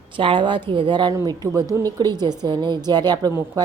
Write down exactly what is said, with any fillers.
ચાળવાથી વધારાનું મીઠું બધું નીકળી જશે અને જ્યારે આપણે મુખવા